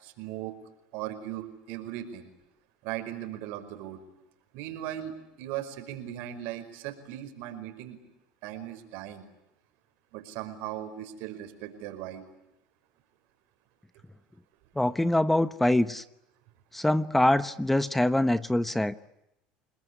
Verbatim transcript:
smoke, argue, everything right in the middle of the road. Meanwhile, you are sitting behind, like, sir, please, my meeting time is dying. But somehow we still respect their vibe. Talking about vibes, some cars just have a natural sag.